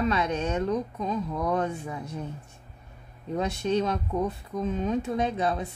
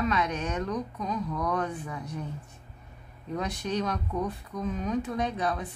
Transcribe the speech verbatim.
amarelo com rosa, gente. Eu achei uma cor, ficou muito legal.